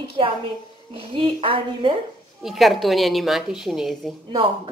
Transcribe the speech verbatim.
Ti chiami gli anime? I cartoni animati cinesi. No.